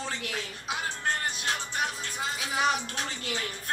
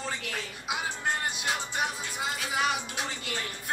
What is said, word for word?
again. And now do it again.